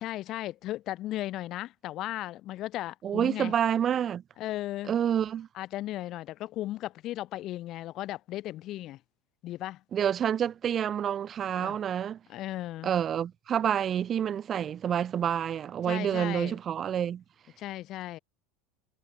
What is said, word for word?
ใช่ๆเธอแต่เหนื่อยหน่อยนะแต่ว่ามันก็จะโอ้คุ้มไงยสบายมากเออเอออาจจะเหนื่อยหน่อยแต่ก็คุ้มกับที่เราไปเองไงเราก็แบบได้เต็มที่ไงดีเปล่าเดี๋ยวฉันจะเตรียมรองเท้านะเเอ่อออผ้าใบที่มันใส่สบายๆอะเอาใชไว้เดิน่ๆโดยเฉพาะเลยใช่